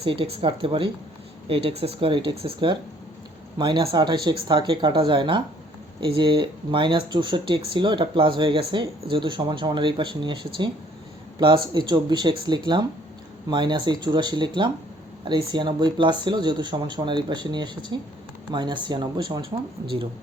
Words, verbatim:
Eight x কাটতে পারি, eight x square eight x square minus আঠাশ এক্স থাকে, কাটা যায় না। এই যে মাইনাস চৌষট্টি এক্স ছিল, এটা প্লাস হয়ে গেছে যেহেতু সমান সমানের এই পাশে নিয়ে এসেছি। প্লাস এই চব্বিশ এক্স লিখলাম, মাইনাস এই চুরাশি লিখলাম, আর এই ছিয়ানব্বই প্লাস ছিল যেহেতু সমান সমানের এই পাশে নিয়ে এসেছি, মাইনাস ছিয়ানব্বই সমান সমান জিরো।